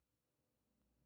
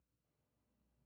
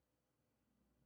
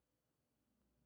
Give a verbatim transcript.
(no speech)